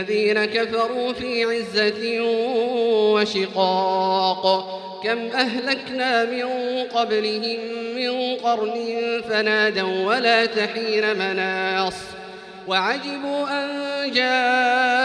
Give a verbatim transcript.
الذين كفروا في عزة وشقاق كم أهلكنا من قبلهم من قرن فنادوا ولا تحين مناص وعجبوا أن جاءوا